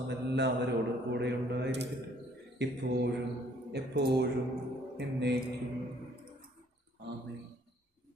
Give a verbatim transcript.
എല്ലാവരോടും കൂടെ ഉണ്ടായിരിക്കട്ടെ, ഇപ്പോഴും എപ്പോഴും എന്നേക്കും. ആമേൻ.